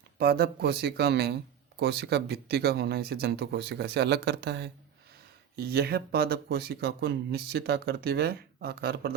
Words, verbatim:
पादप कोशिका में कोशिका भित्ति का होना इसे जंतु कोशिका से अलग करता है। यह पादप कोशिका को निश्चित आकृति व आकार प्रदान